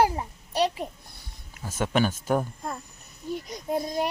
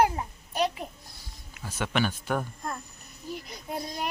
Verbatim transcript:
एक असं पण असतं.